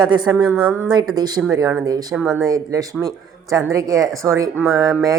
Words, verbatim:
അതേസമയം നന്നായിട്ട് ദേഷ്യം വരികയാണ്. ദേഷ്യം വന്ന് ലക്ഷ്മി ചന്ദ്രയ്ക്ക് സോറി മേ